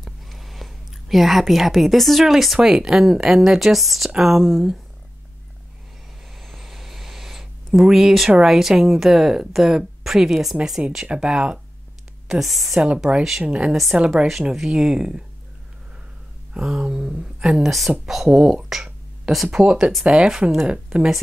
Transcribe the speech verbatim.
Yeah, happy, happy. This is really sweet, and, and they're just um, reiterating the the previous message about the celebration and the celebration of you, um, and the support, the support that's there from the, the message